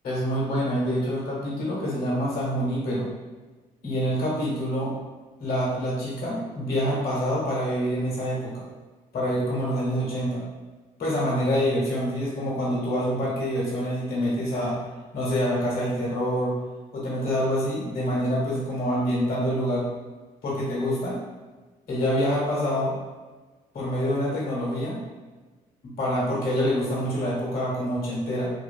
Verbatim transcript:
Es muy buena y de hecho el capítulo que se llama San Junípero. Y en el capítulo la, la chica viaja al pasado para vivir en esa época, para vivir como en los años ochenta. Pues a manera de diversión, ¿sí? Es como cuando tú vas a un parque de diversiones y te metes a, no sé, a la casa del terror o te metes a algo así, de manera pues como ambientando el lugar porque te gusta. Ella viaja al pasado por medio de una tecnología para, porque a ella le gusta mucho la época como ochentera.